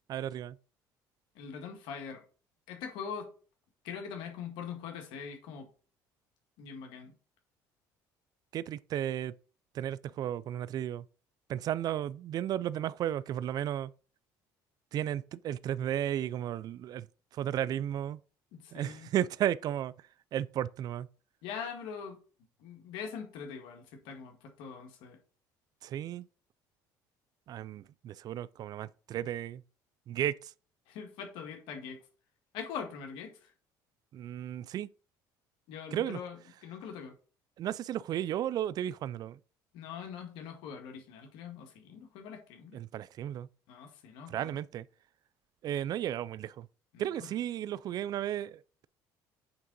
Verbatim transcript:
A ver arriba. El Return Fire. Este juego creo que también es como un port de un juego de P C y es como bien bacán. Qué triste tener este juego con un Atrilio. Pensando, viendo los demás juegos que por lo menos tienen t- el tres D y como el, el fotorrealismo. Sí. Este es como el port nomás. Ya, pero debe ser entrete igual, si está como puesto once. Sí. Am, de seguro es como lo más trete. Gex. Puesto diez está Gex. ¿Has jugado el primer Gex? Mm, sí. Yo Creo nunca que lo, lo, que nunca lo toco. no sé si lo jugué yo o lo te vi jugándolo. No, no, yo no juego el original, creo. O sí, no juego para Scream. El para Screamlo. No, sí, no. Probablemente. Eh, no he llegado muy lejos. Creo que No. sí lo jugué una vez.